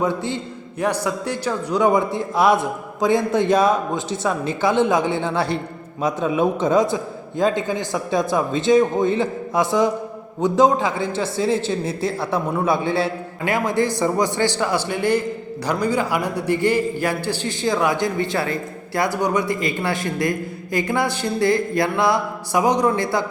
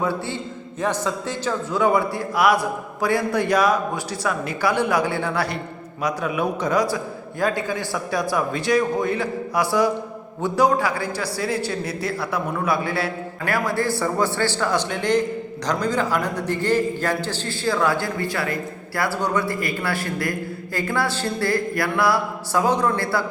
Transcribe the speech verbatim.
वरती या सत्तेच्या जोरावरती आजपर्यंत या गोष्टीचा निकाल लागलेला नाही, मात्र लवकरच या ठिकाणी सत्याचा विजय होईल असं उद्धव ठाकरेंच्या सेनेचे नेते आता म्हणू लागलेले आहेत. ठाण्यामध्ये सर्वश्रेष्ठ असलेले धर्मवीर आनंद दिघे यांचे शिष्य राजन विचारे, त्याचबरोबर ते एकनाथ शिंदे एकनाथ शिंदे यांना सभागृह नेता